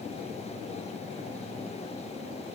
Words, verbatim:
(no speech)